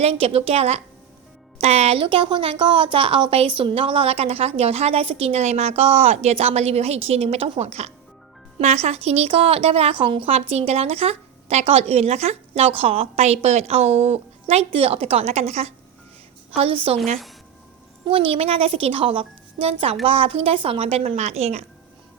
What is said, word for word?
เล่นเก็บลูกแก้วแล้วแต่ลูกแก้วพวกนั้นก็จะเอาไปสุ่มนอกรอบแล้วกันนะคะเดี๋ยวถ้าได้สกินอะไรมาก็เดี๋ยวจะเอามารีวิวให้อีกทีนึงไม่ต้องห่วงค่ะมาค่ะทีนี้ก็ได้เวลาของความจริงกันแล้วนะคะแต่ก่อนอื่นละคะเราขอไปเปิดเอาไล่เกลือออกไปก่อนแล้วกันนะคะเพราะรูปทรงนะงวดนี้ไม่น่าได้สกินทองหรอกเนื่องจากว่าเพิ่งได้สองน้อยเป็นหมาดๆเองอะ